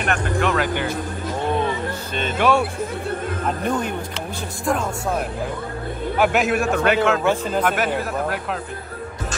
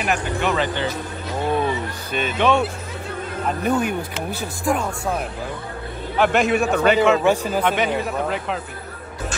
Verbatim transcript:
At the goat right there. Oh shit. Goat. I knew he was coming. We should have stood outside, bro. I bet he was at the That's red carpet. I bet he was at bro. the red carpet.